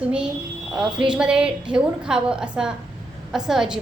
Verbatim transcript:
तुम्ही फ्रीजमध्ये ठेवून खावं असा असं अजिबात